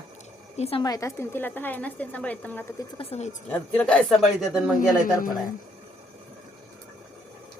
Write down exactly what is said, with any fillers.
ती सांभाळत असतील, तिला तर हाय नसते सांभाळत, मग आता तिचं कसं व्हायचं? तिला काय सांभाळत मग गेलाय तर पडाय.